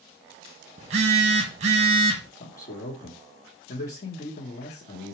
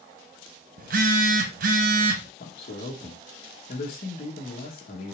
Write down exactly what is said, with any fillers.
Absolutely. And there seemed even less uneasy